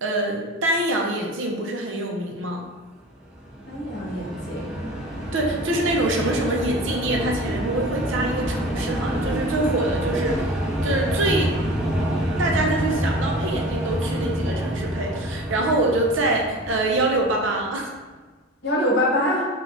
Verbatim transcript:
呃，丹阳眼镜不是很有名吗？丹阳眼镜。对，就是那种什么什么眼镜店，它前面不会会加一个城市嘛，就是最火的，就是就是最大家就是想到配眼镜都去那几个城市配，然后我就在呃幺六八八。幺六八八。